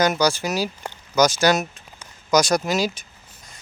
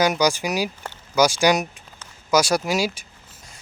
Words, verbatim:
পাঁচ minute, bus stand পাঁচ সাত মিনিট।